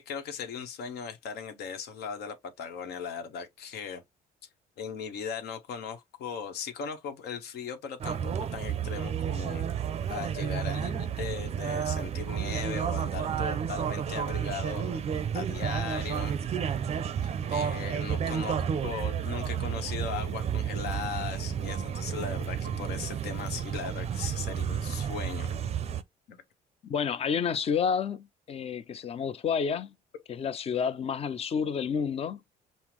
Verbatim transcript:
creo que sería un sueño estar en de esos lados de la Patagonia. La verdad que en mi vida no conozco, sí conozco el frío, pero tampoco tan extremo como a llegar al límite de sentir nieve o andar totalmente abrigado a diario. Eh, no conozco, nunca he conocido aguas congeladas y eso, entonces la verdad que por ese tema sí, la verdad que sí sería un sueño. Bueno, hay una ciudad eh, que se llama Ushuaia, que es la ciudad más al sur del mundo,